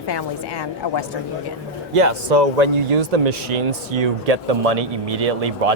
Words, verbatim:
families and a Western Union? Yeah, so when you use the machines, you get the money immediately brought